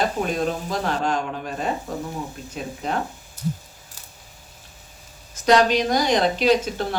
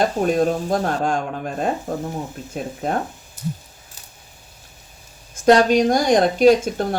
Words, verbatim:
പുളിയുറുമ്പ് നിറാവണം വരെ ഒന്ന് മൂപ്പിച്ചെടുക്കുക. സ്റ്റവിൽ നിന്ന് ഇറക്കി വെച്ചിട്ടും